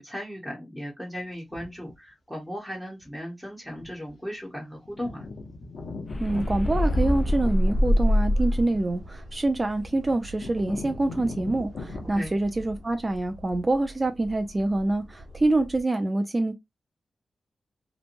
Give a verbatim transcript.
参与感，也更加愿意关注。广播还能怎么样增强这种归属感和互动啊？嗯，广播啊可以用智能语音互动啊，定制内容，甚至啊让听众实时连线共创节目。那随对，着技术发展呀，广播和社交平台的结合呢，听众之间啊能够建立